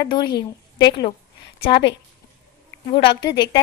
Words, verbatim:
दूर ही हूँ, देख लो। जहाँ बे, वो डॉक्टर देखता